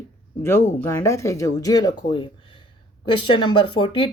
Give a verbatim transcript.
જવું, ગાંડા થઈ જવું, જે લખો એ. Question number forty